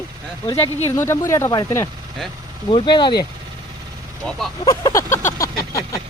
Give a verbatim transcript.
ഒരു ചക്കക്ക് ഇരുന്നൂറ്റമ്പത് രൂപ കേട്ടോ പഴത്തിന്. ഗൂഗിൾ പേ ചെയ്താൽ മതിയേ.